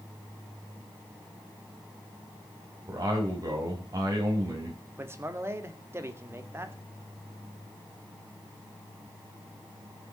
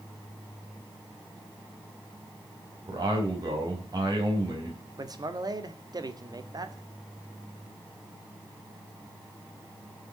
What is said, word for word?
Where I will go, I only. Quince Marmalade, Debbie can make that.